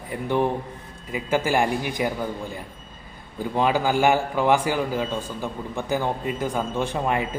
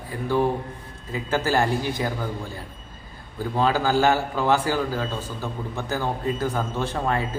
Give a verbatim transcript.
എന്തോ രക്തത്തിൽ അലിഞ്ഞു ചേർന്നതുപോലെയാണ്. ഒരുപാട് നല്ല പ്രവാസികളുണ്ട് കേട്ടോ, സ്വന്തം കുടുംബത്തെ നോക്കിയിട്ട് സന്തോഷമായിട്ട്